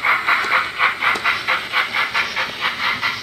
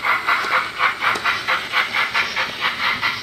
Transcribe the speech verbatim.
(no speech)